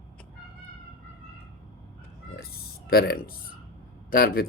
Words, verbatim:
parents, তার